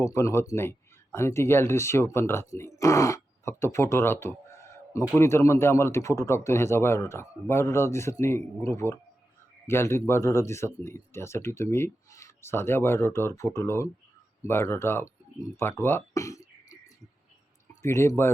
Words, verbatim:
Open होत नाही आणि ती गॅलरी सेव्ह पण राहत नाही, फक्त फोटो राहतो. मग कोणी तर म्हणते आम्हाला ते फोटो टाकतो ह्याचा बायोडाटा बायोडाटा दिसत नाही ग्रुपवर, गॅलरीत बायोडाटा दिसत नाही. त्यासाठी तुम्ही साध्या बायोडाटावर फोटो लावून बायोडाटा पाठवा. P D F bio